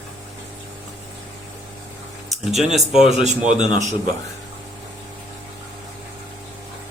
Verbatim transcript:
Gdzie nie spojrzeć, młody na szybach.